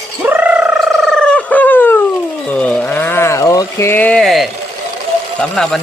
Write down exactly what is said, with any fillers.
อ่าโอเคสำหรับวัน